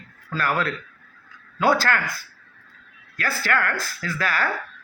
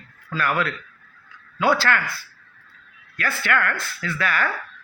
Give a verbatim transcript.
ஒன்று அவர். No chance. S chance is there.